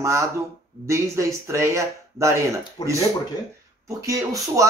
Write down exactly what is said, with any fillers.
amado desde a estreia da Arena. Por quê? Isso, Por quê? Porque o Suárez